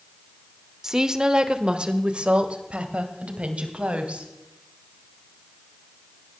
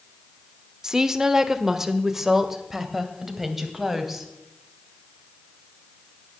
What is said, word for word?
Season a leg of mutton with salt, pepper, and a pinch of cloves.